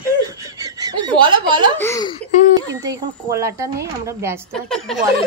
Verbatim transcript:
বলো বলো কিন্তু এখন কলাটা নেই আমরা ব্যস্ত আছি